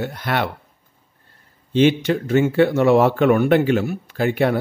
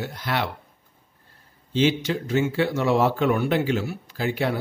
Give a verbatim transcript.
have, eat, drink എന്നുള്ള വാക്കുകൾ ഉണ്ടെങ്കിലും കഴിക്കാൻ